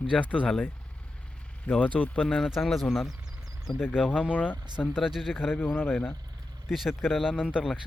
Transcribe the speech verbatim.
जास्त झालं आहे. गव्हाचं उत्पन्न चांगलंच होणार, पण त्या गव्हामुळं संत्र्याची जी खराबी होणार आहे ना ती शेतकऱ्याला नंतर लक्षात